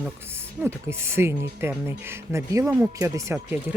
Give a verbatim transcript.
Ну, такий синій, темний, на білому п'ятдесят п'ять гривень.